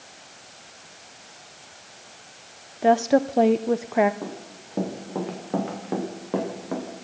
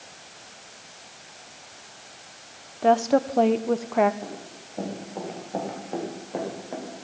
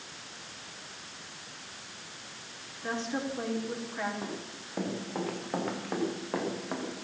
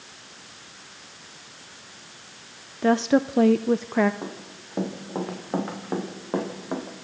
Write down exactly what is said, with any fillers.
Dust a plate with cracked